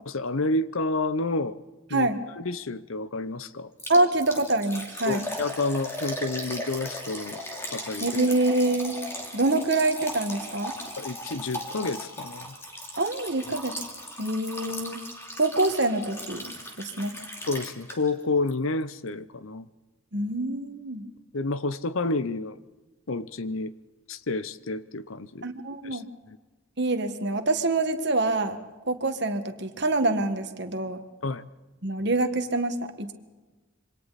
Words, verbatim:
それアメリカのミはい。ズーリ州って分かりますか？ああ、聞いたことあります。そう、はい。田舎のほんとにミッドウェストのあたりで。へえ、どのくらい行ってたんですか？あ、いちじゅっかげつかな。ああ、にかげつ。へえ。高校生の時ですね。そうですね、高校にねんせいかな。うーん。で、ま、ホストファミリーのお家にステイしてっていう感じあでしたあ、ね。いいですね。私も実は高校生の時、カナダなんですけど、はい。あの、留学してました。いち